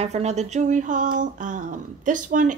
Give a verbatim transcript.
For another jewelry haul, um, this one